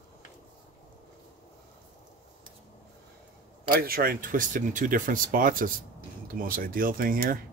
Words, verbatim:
I like to try and twist it in two different spots. That's the most ideal thing here.